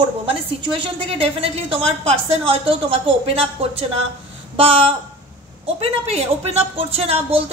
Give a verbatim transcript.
করবো, মানে সিচুয়েশন থেকে ডেফিনেটলি তোমার পার্সন হয়তো তোমাকে ওপেন আপ করছে না বা ওপেন আপে ওপেন আপ করছে না বলতে